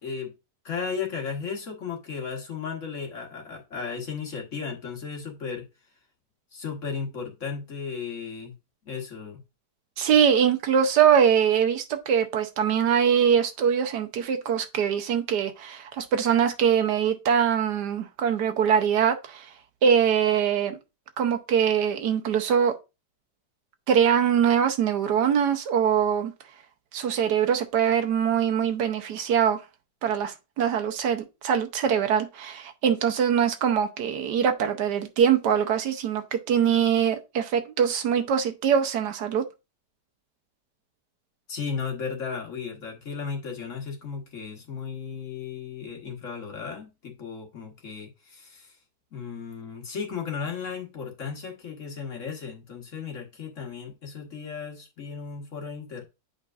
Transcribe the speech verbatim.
eh, cada día que hagas eso, como que vas sumándole a, a- a- a esa iniciativa. Entonces es súper, súper importante eh, eso. Sí, incluso eh, he visto que pues también hay estudios científicos que dicen que las personas que meditan con regularidad, eh, como que incluso crean nuevas neuronas o su cerebro se puede ver muy, muy beneficiado para las- la, salud, cel- salud cerebral. Entonces no es como que ir a perder el tiempo o algo así, sino que tiene efectos muy positivos en la salud. Sí, no es verdad. Uy, verdad que la meditación a veces como que es muy eh, infravalorada, tipo como que mm, sí, como que no le dan la importancia que, que se merece. Entonces, mira que también esos días vi en un foro de internet